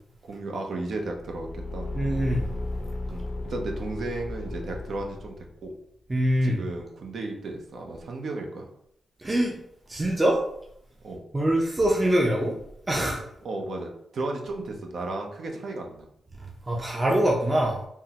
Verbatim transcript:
공유 아 그럼 이제 대학 들어갔겠다. 음. 일단 내 동생은 이제 대학 들어간 지 좀 됐고 음. 지금 군대 입대했어. 아마 상병일 거야. 진짜? 어. 벌써 상병이라고? 어 맞아. 들어간 지 좀 됐어. 나랑 크게 차이가 안 나. 아 바로 갔구나.